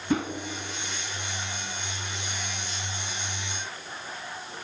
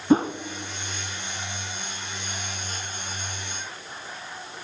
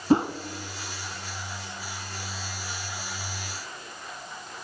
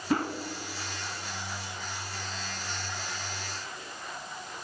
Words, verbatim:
(no speech)